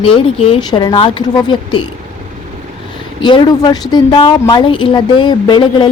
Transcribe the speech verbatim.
ನೇಣಿಗೆ ಶರಣಾಗಿರುವ ವ್ಯಕ್ತಿ. ಎರಡು ವರ್ಷದಿಂದ ಮಳೆ ಇಲ್ಲದೆ ಬೆಳೆಗಳೆಲ್ಲ